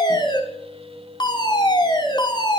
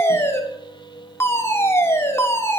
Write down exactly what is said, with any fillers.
(no speech)